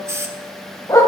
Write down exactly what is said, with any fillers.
(no speech)